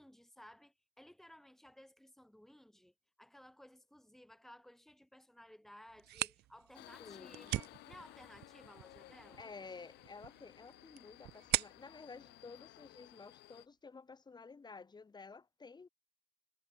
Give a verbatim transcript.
indie, sabe? É literalmente a descrição do indie, aquela coisa exclusiva, aquela coisa cheia de personalidade, alternativa. Não é alternativa a loja dela? É, ela tem, ela tem muita personalidade. Na verdade, todos os esmaltes, todos têm uma personalidade. O dela tem